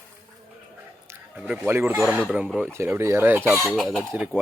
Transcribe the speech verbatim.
அப்படியே கோழி கொடுத்து உரம்பு விட்டுறேன் ப்ரோ. சரி அப்படியே இறைய சாப்பிட்டு அதை வச்சுட்டு